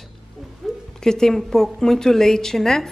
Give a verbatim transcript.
Porque tem um pouco, muito leite, né?